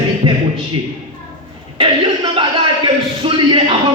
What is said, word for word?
vérité pour Dieu. Et il y a une bagarre que je souligne avant